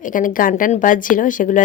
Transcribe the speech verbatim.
এখানে গান টান বাজছিল সেগুলো